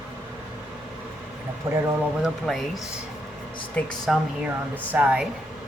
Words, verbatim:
I'm gonna put it all over the place. Stick some here on the side.